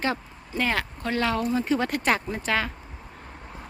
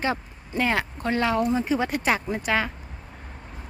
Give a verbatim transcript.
กับเนี่ยคนเรามันคือวัฏจักรนะจ๊ะ